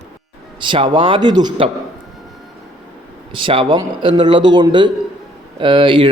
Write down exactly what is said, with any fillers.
ശവാദിദുഷ്ടം, ശവം എന്നുള്ളത് കൊണ്ട്